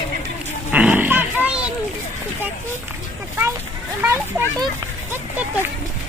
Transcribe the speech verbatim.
Gagawin. Ibalik natin.